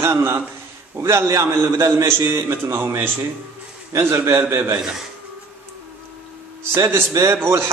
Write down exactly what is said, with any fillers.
جهنم، وبدل يعمل بدل ماشي مثل ما هو ماشي ينزل بهالباب هيدا. سادس باب هو